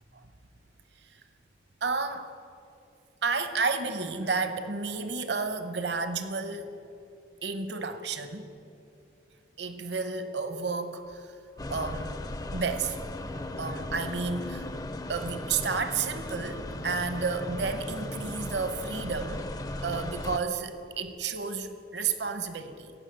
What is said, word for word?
Um, I, I believe that maybe a gradual introduction it will uh, work um, best. Um, I mean, uh, we start simple and uh, then increase the freedom uh, because it shows responsibility.